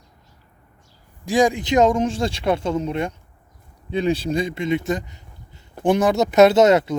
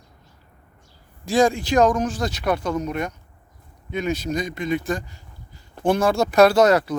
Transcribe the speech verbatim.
Diğer iki yavrumuzu da çıkartalım buraya. Gelin şimdi birlikte. Onlar da perde ayaklılar.